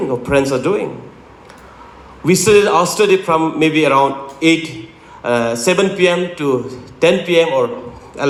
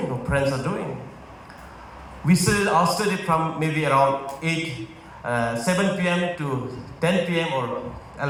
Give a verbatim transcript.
your friends are doing. We studied, I studied from maybe around eight, uh, seven p.m. to ten p.m. or